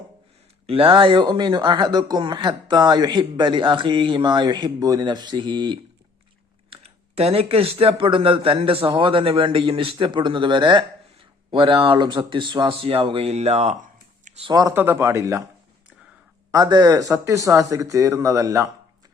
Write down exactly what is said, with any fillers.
ലാ യുഅ്മിനു അഹദുക്കും ഹത്താ യുഹിബ്ബ ലിഅഖീഹി മാ യുഹിബ്ബു ലിനഫ്സിഹി. തനിക്ക് ഇഷ്ടപ്പെടുന്നത് തൻ്റെ സഹോദരന് വേണ്ടിയും ഇഷ്ടപ്പെടുന്നത് വരെ ഒരാളും സത്യവിശ്വാസിയാവുകയില്ല. സ്വാർത്ഥത പാടില്ല, അത് സത്യവിശ്വാസിക്ക് ചേരുന്നതല്ല.